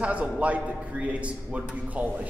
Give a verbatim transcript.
It has a light that creates what we call a